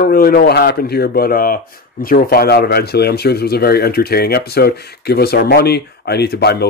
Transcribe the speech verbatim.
I don't really know what happened here, but uh, I'm sure we'll find out eventually. I'm sure this was a very entertaining episode. Give us our money. I need to buy milk.